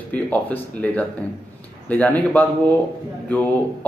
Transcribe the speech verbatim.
SP office ले जाते हैं। ले जाने के बाद वो जो